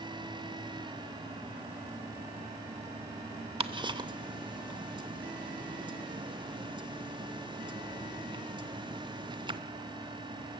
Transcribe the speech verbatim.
(no speech)